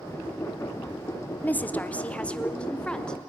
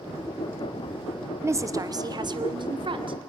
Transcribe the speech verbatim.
Missus Darcy has her rooms in front.